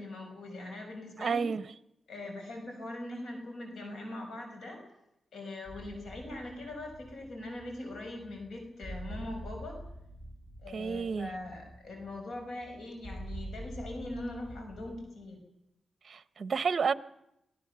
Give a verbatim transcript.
اللي موجود. يعني انا بالنسبه لي ايوه آه، بحب حوار ان احنا نكون متجمعين مع بعض ده. آه، واللي بيساعدني على كده بقى فكره ان انا بيتي قريب من بيت آه، ماما وبابا. آه، اوكي. فالموضوع بقى ايه، يعني ده بيساعدني ان انا اروح عندهم كتير. طب ده حلو قوي.